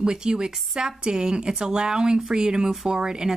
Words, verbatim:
with you accepting, it's allowing for you to move forward, and